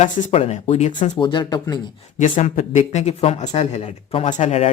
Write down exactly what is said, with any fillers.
Classes पढ़ना है, कोई रिएक्शंस बहुत ज्यादा टफ नहीं है। जैसे हम देखते हैं कि from acyl halide, from acyl halide